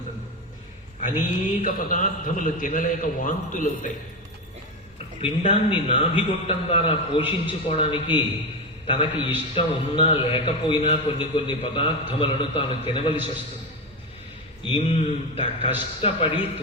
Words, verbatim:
అనేక పదార్థములు తినలేక వాంతులవుతాయి. పిండాన్ని నాభిగొట్టం ద్వారా పోషించుకోవడానికి తనకి ఇష్టం ఉన్నా లేకపోయినా కొన్ని కొన్ని పదార్థములను తాను తినవలసి వస్తుంది. ఇంత కష్టపడి